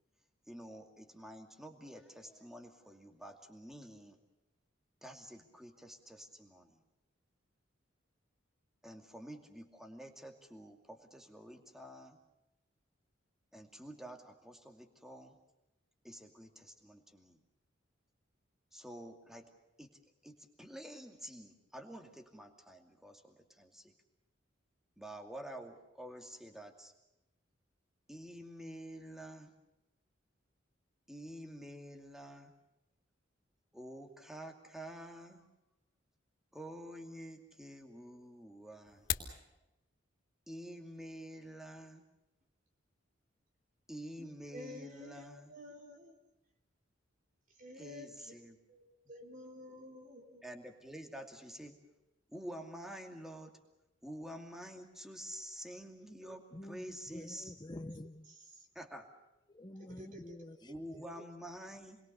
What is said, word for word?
You know, it might not be a testimony for you, but to me, that is the greatest testimony. And for me to be connected to Prophetess Loretta and through that Apostle Victor is a great testimony to me. So, like, it it's plenty. I don't want to take my time because of the time's sake. But what I will always say that email, email, o kaka, oyekewua, email, email, eze. And the place that is, we say, who am I, Lord? Who am I to sing your praises? Who am I